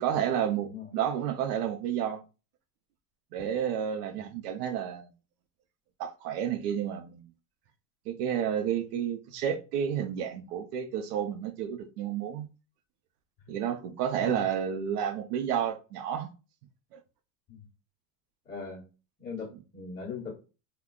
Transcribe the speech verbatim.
có thể là một đó cũng là có thể là một lý do để làm cho anh cảm thấy là tập khỏe này kia, nhưng mà cái cái cái cái, cái shape, cái hình dạng của cái cơ xô mình nó chưa có được như mong muốn, thì nó cũng có thể là là một lý do nhỏ. Ờ, nhưng tập nói chung tập